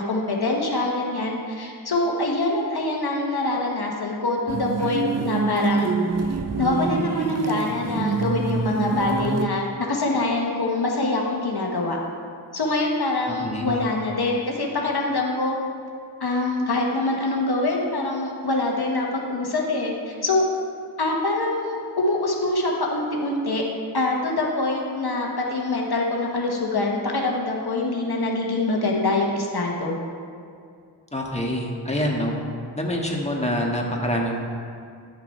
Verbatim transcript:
Kompidensiyal, ganyan. So, ayan at ayan ang nararanasan ko to the point na parang nawawalan ako ng gana na gawin yung mga bagay na nakasanayan kong masaya akong ginagawa. So, ngayon parang Mm. wala na din kasi pakiramdam ko, um, kahit naman anong gawin parang wala din napag-usad, eh. So, ah, parang umuusbong siya paunti-unti, ah, to the point na pati yung mental ko na kalusugan pakiramdam ko hindi na nagiging maganda yung estado. Okey, ayan 'no, na-mention mo na napakaraming